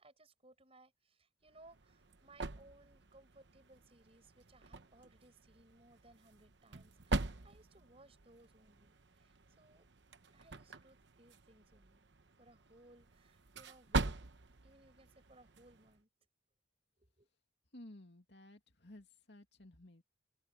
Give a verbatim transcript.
I just go to my, you know, my own comfortable series which I have already seen more than one hundred times. I used to watch those only. So I used to do these things only for a whole, you know, week. Even you can say for a whole month. Hmm, that was such an amazing.